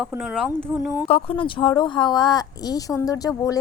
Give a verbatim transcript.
কখনো রংধনু, কখনো ঝড়ো হাওয়া। এই সৌন্দর্য বলে